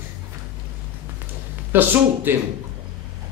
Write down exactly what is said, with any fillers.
Das sollte